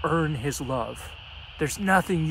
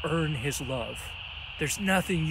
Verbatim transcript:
earn his love. There's nothing